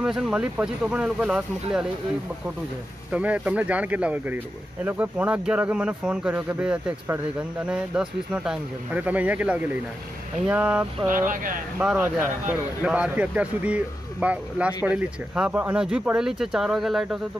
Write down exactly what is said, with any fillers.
Information મળી પછી તો પણ એ લોકોએ લાશ મોકલી આલી, એ ખોટું છે. તમે તમને જાણ કેટલા વાગે કરી? એ લોકોએ એ લોકોએ પોણા અગિયાર વાગે મને ફોન કર્યો કે ભાઈ અત્યારે એક્સપાયર થઈ ગયા અને દસ વીસનો ટાઈમ છે. અને તમે અહીંયા કેટલા વાગે લઈને આવ્યા? અહીંયા બાર વાગે આવ્યા. બરોબર. એટલે બારથી અત્યાર સુધી લાશ પડેલી છે? હા, પણ અને હજુ પડેલી છે. ચાર વાગે લાઇટ હશે તો